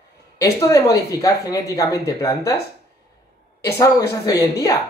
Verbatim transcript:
Esto de modificar genéticamente plantas es algo que se hace hoy en día.